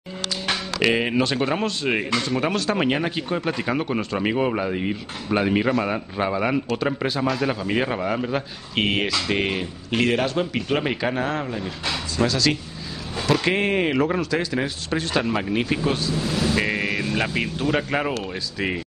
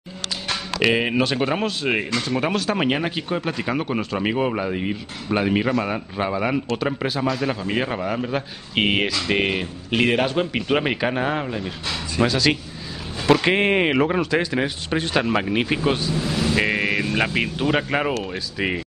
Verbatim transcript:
Eh, nos encontramos eh, nos encontramos esta mañana aquí platicando con nuestro amigo Vladimir, Vladimir Rabadán, Rabadán, otra empresa más de la familia Rabadán, ¿verdad? Y este liderazgo en pintura americana, Vladimir, sí. ¿No es así? ¿Por qué logran ustedes tener estos precios tan magníficos eh, en la pintura? Claro, este